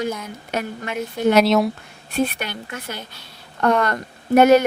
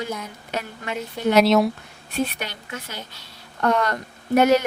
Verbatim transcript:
and ma-refillan yung system kasi uh, nalilito